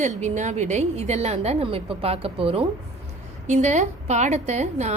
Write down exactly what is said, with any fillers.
வினா விடை இதெல்லாம் தான் நம்ம இப்போ பார்க்க போகிறோம். இந்த பாடத்தை நான்